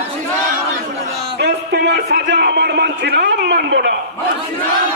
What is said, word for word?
তোমার সাজা আমার মানছি না, মানবো না।